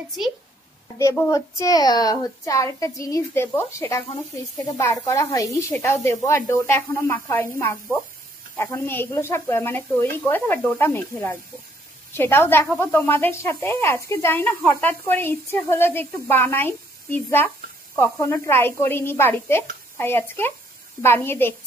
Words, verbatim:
দেব হচ্ছে হচ্ছে আর একটা জিনিস দেব, সেটা এখনো ফ্রিজ থেকে বার করা হয়নি, সেটাও দেবো। আর ডোটা এখনো মাখা হয়নি, মাখবো। এখন আমি এইগুলো সব মানে তৈরি করে তারপর ডোটা মেখে রাখবো, সেটাও দেখাবো তোমাদের সাথে। আজকে জানি না হঠাৎ করে ইচ্ছে হলো যে একটু বানাই পিৎজা, কখনো ট্রাই করিনি বাড়িতে, তাই আজকে বানিয়ে দেখছি।